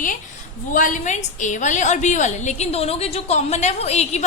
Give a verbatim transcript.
वो एलिमेंट्स ए वाले और बी वाले, लेकिन दोनों के जो कॉमन है वो एक ही